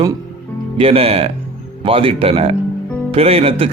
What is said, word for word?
என வாதிட்டன. பிற இனத்து